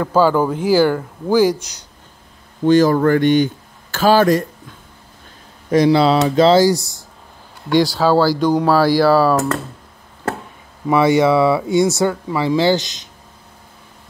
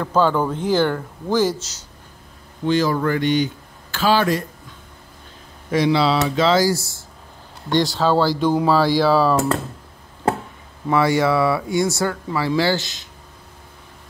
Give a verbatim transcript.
part over here, which we already cut it. And uh, guys, this is how I do my um, my uh, insert, my mesh.